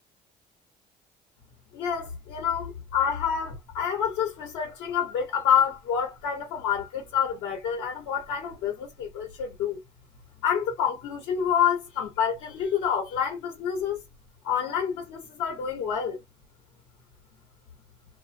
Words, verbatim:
Yes, you know, I have I was just researching a bit about what kind of a markets are better and what kind of business people should do. And the conclusion was comparatively to the offline businesses, online businesses are doing well.